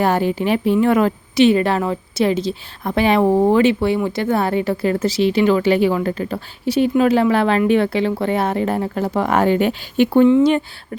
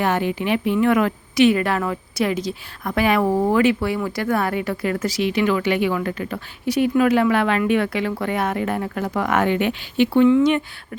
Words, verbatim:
ആറിയിട്ടിനെ പിന്നെ ഒരൊറ്റ ഇരുടാണ് ഒറ്റ അടിക്ക്. അപ്പോൾ ഞാൻ ഓടിപ്പോയി മുറ്റത്ത് ആറിയിട്ടൊക്കെ എടുത്ത് ഷീറ്റിൻ്റെ ഓട്ടിലേക്ക് കൊണ്ടിട്ടിട്ടോ. ഈ ഷീറ്റിൻ്റെ ഓട്ടിൽ നമ്മൾ ആ വണ്ടി വെക്കലും കുറേ ആറിയിടാനൊക്കെ ഉള്ളപ്പോൾ ആറിയിടുക. ഈ കുഞ്ഞ്